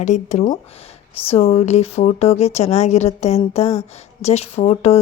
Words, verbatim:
ಮಾಡಿದ್ರು. ಸೊ ಇಲ್ಲಿ ಫೋಟೋಗೆ ಚೆನ್ನಾಗಿರುತ್ತೆ ಅಂತ ಜಸ್ಟ್ ಫೋಟೋ